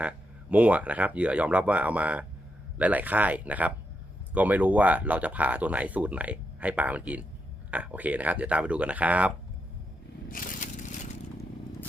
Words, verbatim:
มั่วนะครับเหยื่อยอมรับว่าเอามาหลายๆค่ายนะครับก็ไม่รู้ว่าเราจะผ่าตัวไหนสูตรไหนให้ปลามันกินอ่ะโอเคนะครับเดี๋ยวตามไปดูกันนะครับ